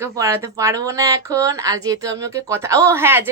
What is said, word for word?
তো পড়াতে পারবো না এখন। আর যেহেতু আমি ওকে কথা ও হ্যাঁ